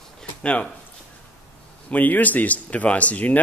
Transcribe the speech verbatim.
Now, when you use these devices, you